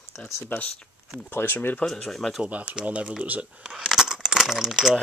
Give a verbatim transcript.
that's the best place for me to put it, is right in my toolbox where I'll never lose it. So I'm going to go ahead